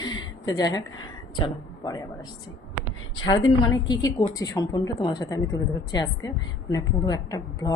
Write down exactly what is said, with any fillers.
তো যাই হোক, চলো পরে আবার আসছি। সারাদিন মানে কী কী করছি সম্পূর্ণটা তোমার সাথে আমি তুলে ধরছি আজকে, মানে পুরো একটা ব্লগ।